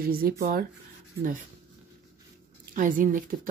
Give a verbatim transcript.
divisé par neuf. عايزين نكتب